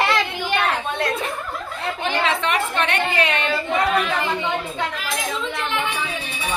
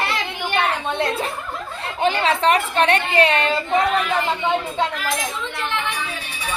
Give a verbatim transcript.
દુકાને મળે છે. ઓલીમાં સર્ચ કરે કે પોરબંદરમાં કઈ દુકાને મળે.